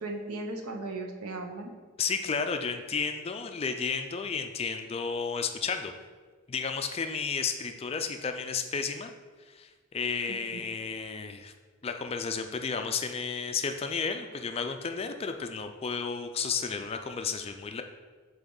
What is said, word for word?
¿Tú entiendes cuando ellos te hablan? Sí, claro, yo entiendo leyendo y entiendo escuchando. Digamos que mi escritura sí también es pésima. Ujú. Eh, la conversación, pues digamos, tiene cierto nivel, pues yo me hago entender, pero pues no puedo sostener una conversación muy larga.